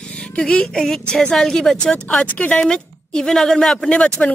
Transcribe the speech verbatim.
क्योंकि एक छह साल की बच्चा आज के टाइम में, इवन अगर मैं अपने बचपन